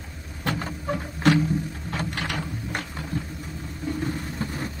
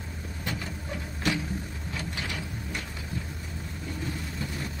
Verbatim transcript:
(no speech)